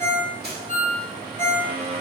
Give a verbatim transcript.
(no speech)